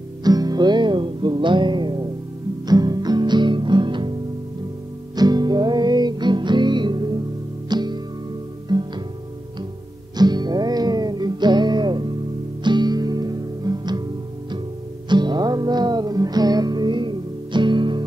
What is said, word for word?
cleanse the land. Thank you, Jesus, and your dad. I'm not unhappy.